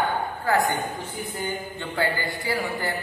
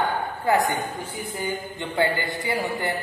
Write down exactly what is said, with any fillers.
राशि, उसी से जो पेडेस्ट्रियन होते हैं